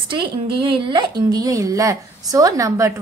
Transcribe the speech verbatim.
இங்கேயும் இல்ல இங்கேயும் இல்ல. So number